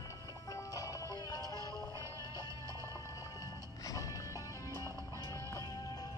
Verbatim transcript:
(no speech)